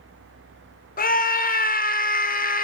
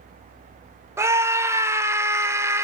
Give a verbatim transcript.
(no speech)